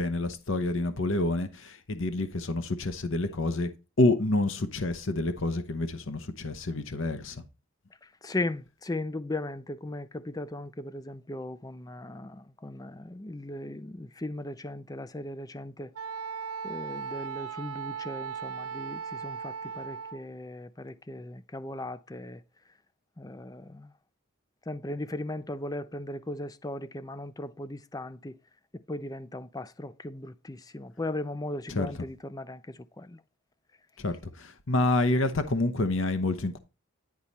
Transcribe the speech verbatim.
nella storia di Napoleone e dirgli che sono successe delle cose o non successe delle cose che invece sono successe e viceversa. Sì, sì, indubbiamente, come è capitato anche per esempio con, eh, con eh, il, il film recente, la serie recente eh, del, sul Duce, insomma, lì si sono fatti parecchie, parecchie cavolate, eh, sempre in riferimento al voler prendere cose storiche ma non troppo distanti, e poi diventa un pastrocchio bruttissimo. Poi avremo modo sicuramente certo. di tornare anche su quello. Certo, ma in realtà comunque mi hai molto